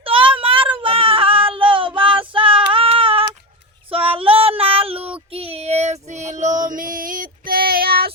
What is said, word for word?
তোমার ভালোবাসা চলো না লুকিয়েছিল মিথ্যে।